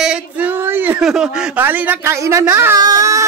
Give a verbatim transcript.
to you. Halina, kainan na!